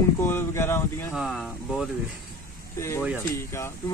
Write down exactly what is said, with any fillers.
Phone call ਵਗੈਰਾ ਆਉਂਦੀਆਂ? ਹਾਂ ਬਹੁਤ ਵੀ। ਤੇ ਠੀਕ ਆ।